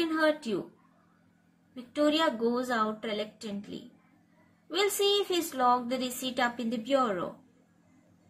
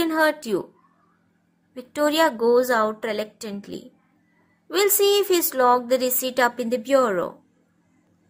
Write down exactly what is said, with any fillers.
hurt you. Victoria goes out reluctantly. We'll see if he's locked the receipt up in the bureau.